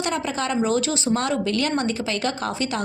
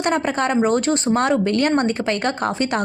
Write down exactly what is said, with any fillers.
ప్రకారం రోజు సుమారు బిలియన్ మందికి పైగా కాఫీ తాగు